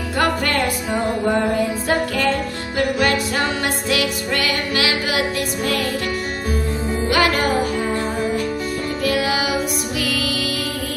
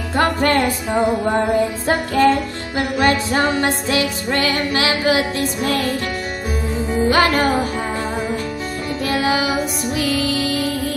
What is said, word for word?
compares, no worries again. Regrets or mistakes, remember this made. Ooh, I know how it feels sweet.